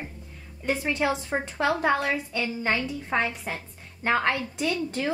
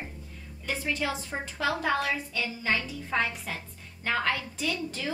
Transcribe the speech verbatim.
This retails for twelve dollars and ninety-five cents. Now, I did do